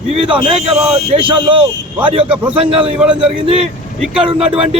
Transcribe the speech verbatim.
వివిధ అనేక దేశాల్లో వారి యొక్క ప్రసంగాలను ఇవ్వడం జరిగింది. ఇక్కడ ఉన్నటువంటి